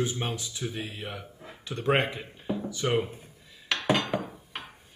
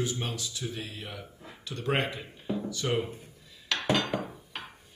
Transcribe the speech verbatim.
mounts to the uh, to the bracket. So